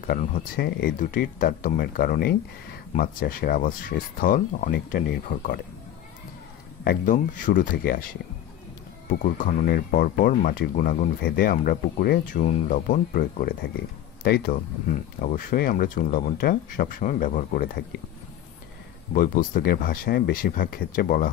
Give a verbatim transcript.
কারণ হচ্ছে এই দুটির তারতম্যের কারণেই মাছ চাষের আবাসস্থল অনেকটা নির্ভর করে। একদম শুরু থেকে আসি। পুকুর খননের পরপর মাটির গুণাগুণ ভেদে আমরা পুকুরে চুন লবণ প্রয়োগ করে থাকি, তাই তো? হুম অবশ্যই আমরা চুন লবণটা সবসময় ব্যবহার করে থাকি। বই পুস্তকের ভাষায় বেশিরভাগ ক্ষেত্রে বলা